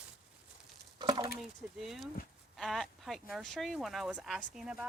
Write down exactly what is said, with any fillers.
told me to do at Pike Nursery when I was asking about